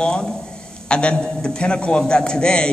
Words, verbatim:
long, and then the pinnacle of that today